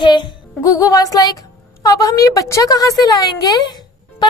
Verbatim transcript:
है। गुगु was like, अब हम ये बच्चा कहाँ से लाएंगे?